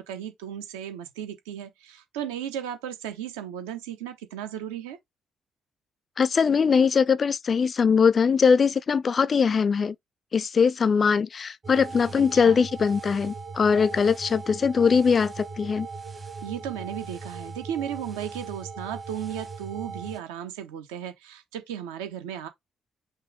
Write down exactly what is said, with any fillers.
कहीं तुम से मस्ती दिखती है, तो नई जगह पर सही संबोधन सीखना कितना जरूरी है? असल में नई जगह पर सही संबोधन जल्दी सीखना बहुत ही अहम है। इससे सम्मान और अपनापन जल्दी ही बनता है और गलत शब्द से दूरी भी आ सकती है। ये तो मैंने भी देखा है। देखिए मेरे मुंबई के दोस्त ना तुम या तू भी आराम से बोलते हैं, जबकि हमारे घर में आप